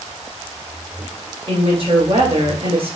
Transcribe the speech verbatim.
In winter weather, and especially